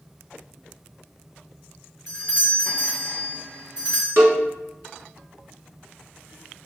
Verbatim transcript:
(no speech)